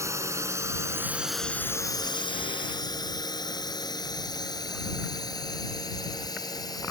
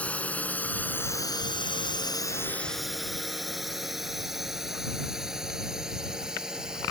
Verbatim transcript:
(no speech)